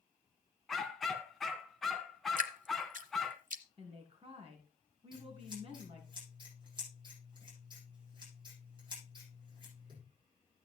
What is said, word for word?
And they cried, "We will be men like